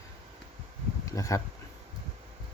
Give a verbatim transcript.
นะครับ